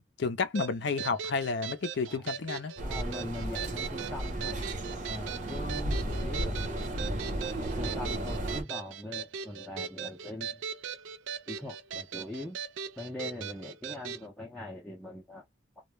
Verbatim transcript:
Trường cấp mà mình hay học hay là mấy cái trường trung tâm tiếng Anh á? Ờ, mình mình dạy ở trung tâm thôi. Trung tâm thôi, chứ còn bên mình làm là bên kỹ thuật là chủ yếu. Ban đêm thì mình dạy tiếng Anh, còn ban ngày thì mình học